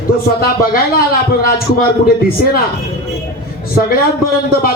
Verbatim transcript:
तो स्वतः बघायला आला पण राजकुमार कुठे दिसेना. सगळ्यांपर्यंत